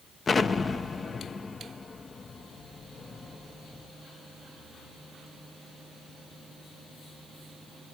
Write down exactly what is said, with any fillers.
(no speech)